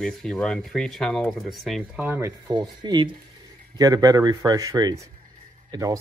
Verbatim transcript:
Basically run three channels at the same time at full speed, get a better refresh rate. It also